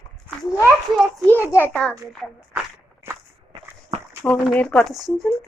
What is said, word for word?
দিয়ে ফেসিয়ে যেতে হবে তবে ও মেয়ের কথা শুনছেন তো